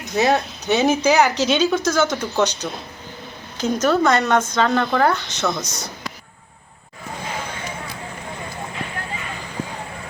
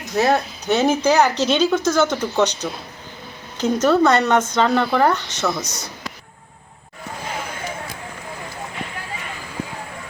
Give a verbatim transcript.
ধুয়ে ধুয়ে নিতে আর কি রেডি করতে যতটুকু কষ্ট, কিন্তু বাইম মাছ রান্না করা সহজ।